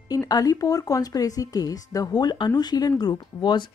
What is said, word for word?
In Alipore conspiracy case, the whole Anushilan group was